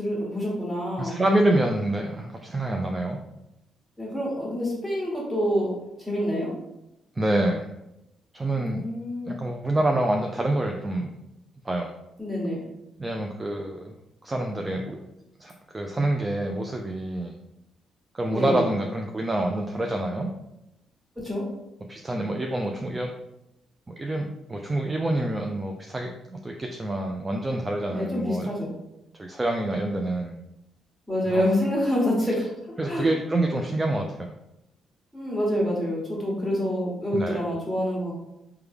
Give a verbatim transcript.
를 아 보셨구나. 사람 이름이었는데 갑자기 생각이 안 나네요. 네 그럼 어 근데 스페인 것도 재밌나요? 네. 저는 음. 약간 우리나라랑 완전 다른 걸 좀 봐요. 네네. 왜냐면 그 그 사람들의 사 그 사는 게 모습이 그런 네. 문화라든가 그런 게 우리나라랑 완전 다르잖아요. 그쵸. 뭐 비슷한데 뭐 일본 뭐 중국 이런 뭐 일본 뭐 중국 일본이면 뭐 비슷하게 것도 있겠지만 완전 네 다르잖아요. 좀 뭐 비슷하죠. 저기 서양이나 이런 데는. 맞아요. 그래서 생각하는 자체가. 그래서 그게 그런 게 좀 신기한 것 같아요. 음 맞아요, 맞아요. 저도 그래서 외국 네. 드라마 좋아하는 것 같고.